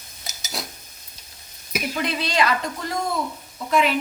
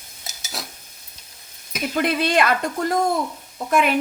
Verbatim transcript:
ఇప్పుడు ఇవి అటుకులు ఒక రెండు